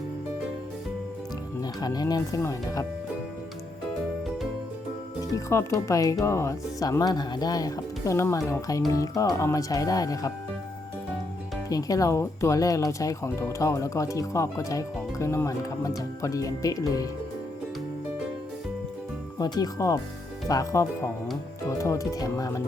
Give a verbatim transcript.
ขันให้แน่นสักหน่อยนะครับที่ครอบทั่วไปก็สามารถหาได้ครับเครื่องน้ำมันของใครมีก็เอามาใช้ได้เลยครับเพียงแค่เราตัวแรกเราใช้ของTotalแล้วก็ที่ครอบก็ใช้ของเครื่องน้ำมันครับมันจะพอดีกันเป๊ะเลยเพราะที่ครอบฝาครอบของTotalที่แถมมามัน